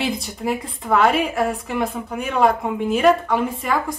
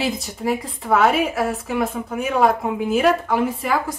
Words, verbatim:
Vidjet ćete neke stvari s kojima sam planirala kombinirati, ali mi se jako